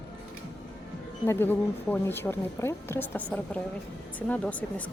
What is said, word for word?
На біловому фоні чорний принт триста сорок гривень. Ціна досить низька.